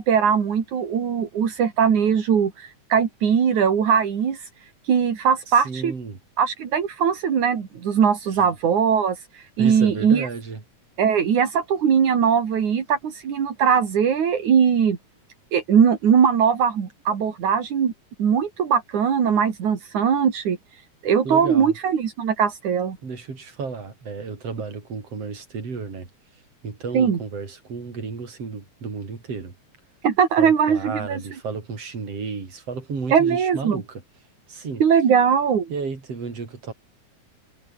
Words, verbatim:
temperar muito o o sertanejo caipira, o raiz, que faz parte, Sim. acho que da infância, né, dos nossos avós, Isso é e e esse verdade. é, e essa turminha nova aí tá conseguindo trazer e e nu numa nova ar abordagem muito bacana, mais dançante. Eu tô Legal. muito feliz com o Ana Castela. Deixa eu te falar, eh, eu trabalho com comércio exterior, né, então eu Sim. converso com gringo, assim, do do mundo inteiro. Eu Falo com imagino, árabe, assim. falo com chinês, falo com É muita gente mesmo? maluca. Sim. Que legal. E aí teve um dia que eu estava